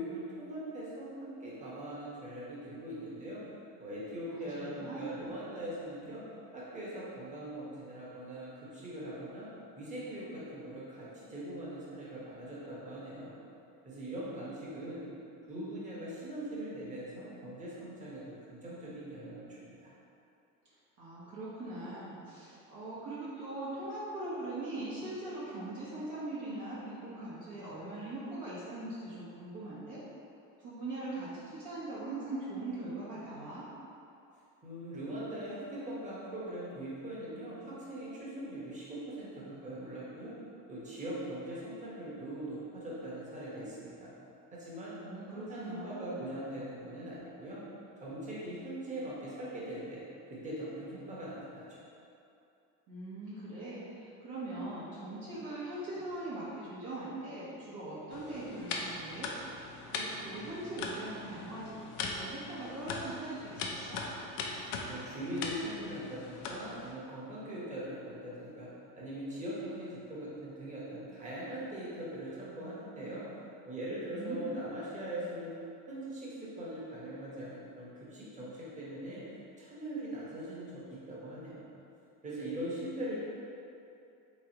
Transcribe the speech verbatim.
통합해서 함께 강화하는 전략이 들고 있는데요. 뭐 에티오피아라든가 루안다에서는요, 학교에서 건강검진을 하거나 급식을 하거나 위생교육 같은 거를 같이 제공하는 사례가 많아졌다고 하네요. 그래서 이런 방식은 두 분야가 시너지를 내면서 경제 성장에도 긍정적인 영향을 줍니다. 아, 그렇구나. 어 그리고 또 통합 프로그램이 실제로 경제 성장률이나 빈곤 감소에 얼마나 효과가 있었는지도 좀 궁금한데? 두 분야를 같이 투자한다고 항상 좋은 결과가 나와? 음, 르완다의 학교 건강 프로그램 도입 후에는요, 학생의 출석률이 십오 퍼센트 가까이 올랐고요, 또 지역 경제 성장률도 높아졌다는 사례가 있습니다. 하지만 어, 항상 효과가 그렇구나. 보장되는 건 아니고요, 정책이 현지에 맞게 설계될 때, 그때 더 큰 효과가 나타나죠. 음, 그래. 그러면 정책을 현지 상황에 맞게 조정할 때 주로 어떤 데이터를 참고해? 그리고 현지 의견이 반영화돼도 더 효과가 떨어지는 사례도 있었어? 뭐 주민을 설문한다든가 아니면 건강교육 자료를 본다든가 아니면 지역 경제 지표 같은 등의 어떤 다양한 데이터들을 참고하는데요. 뭐 예를 들어서 음. 남아시아에서는 현지 식습관을 반영하지 않은 그런 급식 정책 때문에 참여율이 낮아진 적이 있다고 하네요. 그래서 이런 신뢰를